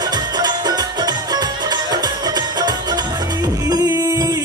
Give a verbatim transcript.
(no speech)